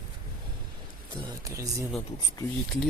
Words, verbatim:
Так, резина тут стоїть лі.